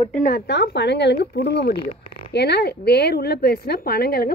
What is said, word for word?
கொட்டினா தான் பனங்கிழங்கு பிடுங்க முடியும். ஏன்னா வேர் உள்ளே போயிடுச்சுன்னா பனங்கிழங்கு